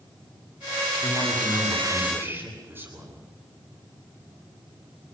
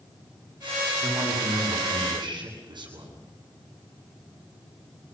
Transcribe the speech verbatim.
He wanted to know what kind of a ship this was.